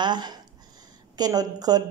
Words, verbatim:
Kinudkod